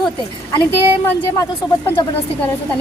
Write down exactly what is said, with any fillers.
होते आणि ते म्हणजे माझ्यासोबत पण जबरदस्ती करायचं.